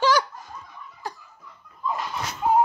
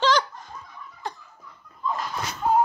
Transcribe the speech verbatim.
(no speech)